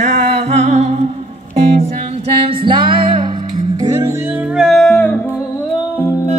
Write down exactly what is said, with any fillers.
Sometimes life can get a little rough.